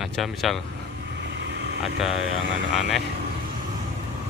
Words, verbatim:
aja misal ada yang anu aneh